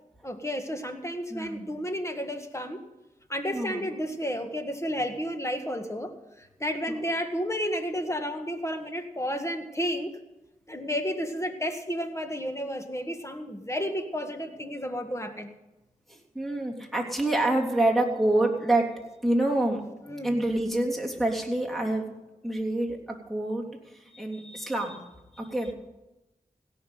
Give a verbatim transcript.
Okay, so sometimes when too many negatives come, understand it this way. Okay, this will help you in life also. That when there are too many negatives around you, for a minute, pause and think that maybe this is a test given by the universe. Maybe some very big positive thing is about to happen. Hmm. Actually, I have read a quote that, you know, in Hmm. religions, especially, I have read a quote in Islam. Okay.